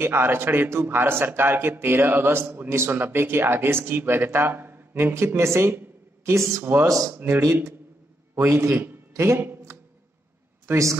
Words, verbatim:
के आरक्षण हेतु भारत सरकार के तेरह अगस्त उन्नीस सौ नब्बे के आदेश की वैधता निम्नलिखित में से किस वर्ष निर्णीत हुई थी? ठीक है, तो इसका